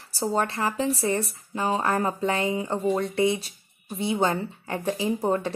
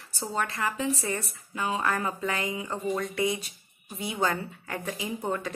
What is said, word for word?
So what happens is, now I am applying a voltage V one at the input, that